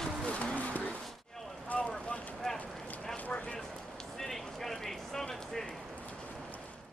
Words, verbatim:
Empower a bunch of pathways, and that's where his city was going to be, Summit City.